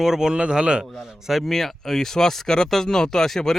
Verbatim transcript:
वर बोलणं झालं साहेब, मी विश्वास करतच नव्हतो असे बरेच